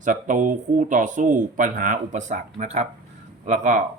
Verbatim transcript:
ศัตรูคู่ต่อสู้ปัญหาอุปสรรคนะครับแล้วก็